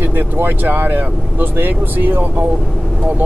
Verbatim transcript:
Detroit, a área dos negros, e ao, ao, ao